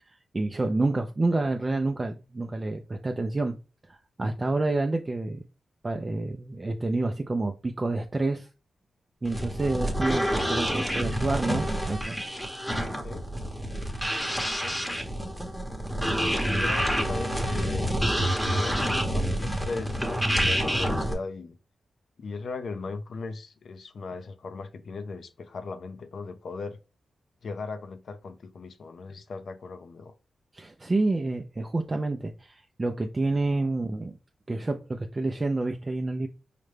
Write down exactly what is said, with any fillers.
Y yo nunca, nunca, en realidad nunca, nunca le presté atención. Hasta ahora de grande que pa- eh, he tenido así como pico de estrés y entonces así empecé a actuar, ¿no? Entonces, Bueno, yo también tuve, tuve bastante estrés en la universidad y, y es verdad que el mindfulness es una de esas formas que tienes de despejar la mente, ¿no? De poder llegar a conectar contigo mismo. No sé si estás de acuerdo conmigo. sí, eh, eh, justamente lo que tiene, mm, que yo lo que estoy leyendo, viste ahí en el libro